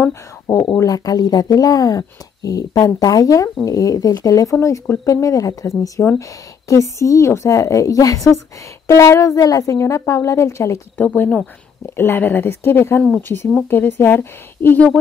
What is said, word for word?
o, o la calidad de la eh, pantalla eh, del teléfono, discúlpenme, de la transmisión, que sí, o sea, eh, ya esos claros de la señora Paula del chalequito, bueno, la verdad es que dejan muchísimo que desear, y yo voy